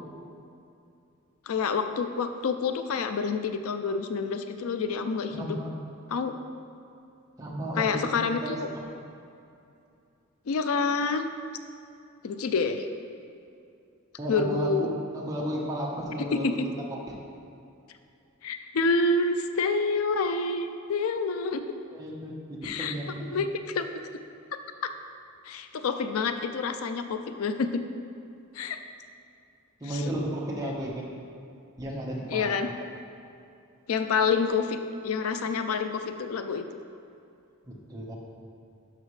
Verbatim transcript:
Kayak waktu waktuku tuh kayak berhenti di tahun dua ribu sembilan belas gitu loh. Jadi aku nggak hidup. Kenapa? Aku kayak sekarang itu, iya kan? Benci deh. Kayak lagu-lagu dua ribu. lagu-lagu Ipa Lapas sama lagu-lagu Nita Kopi. You stay away too long. Ya itu itu terngiang-ngiang itu. Itu COVID banget. Itu rasanya COVID banget. Cuma itu lagu Covid yang aku ingat yang ada di Iya kan? kepalaku. Yang paling COVID, yang rasanya paling COVID tuh lagu itu. Betul.